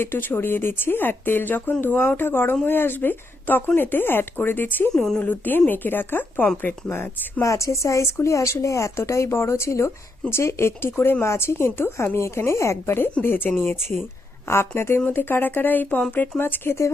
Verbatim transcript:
একটু ছড়িয়ে দিচ্ছি। আর তেল যখন ধোয়া ওঠা গরম হয়ে আসবে তখন এতে অ্যাড করে দিচ্ছি নুন হলুদ দিয়ে মেখে রাখা পমফ্রেট মাছ। মাছের সাইজগুলি আসলে এতটাই বড় ছিল যে একটি করে মাছই কিন্তু আমি এখানে একবারে ভেজে নিয়েছি। আপনাদের মধ্যে কারা কারা এই পমফ্রেট মাছ খেতে